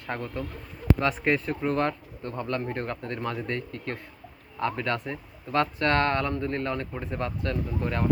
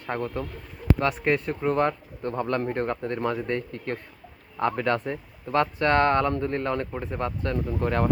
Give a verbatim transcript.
স্বাগতম। তো আজকে শুক্রবার, তো ভাবলাম ভিডিও আপনাদের মাঝে দেই কী কী আপডেট আছে। তো বাচ্চা আলহামদুলিল্লাহ অনেক পড়েছে বাচ্চা, নতুন করে আবার